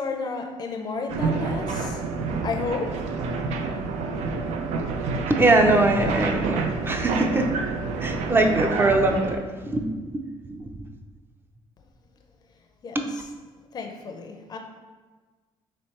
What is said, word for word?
Or not anymore in that mess. I hope. Yeah, no, I, I like that for a long time. Yes, thankfully. I'm